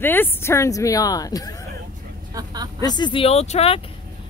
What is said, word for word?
This turns me on. This is the old truck?